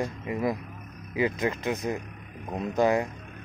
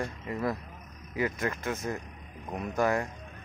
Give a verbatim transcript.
इसमें ये ट्रैक्टर से घूमता है।